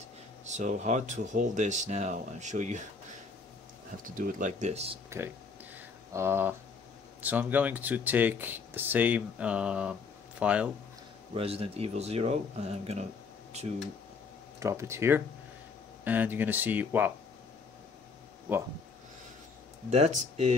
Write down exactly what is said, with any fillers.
So how to hold this now? I'll show you. Have to do it like this. Okay. Uh, so I'm going to take the same uh, file, Resident Evil Zero, and I'm gonna to drop it here, and you're gonna see, wow, wow, that's it.